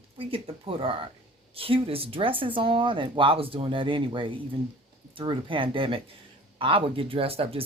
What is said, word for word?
we get to put our cutest dresses on. And well, I was doing that anyway, even through the pandemic. I would get dressed up just